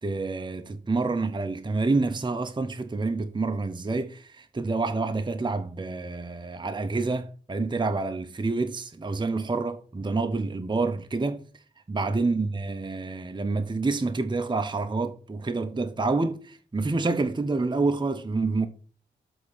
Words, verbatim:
ت- تتمرن على التمارين نفسها اصلا، تشوف التمارين بتتمرن ازاي. تبدا واحده واحده كده تلعب آه، على الاجهزه، بعدين تلعب على الفري ويتس، الاوزان الحره، الدنابل، البار كده. بعدين آه، لما جسمك يبدا ياخد على الحركات وكده وتبدا تتعود، مفيش مشاكل انك تبدا من الاول خالص.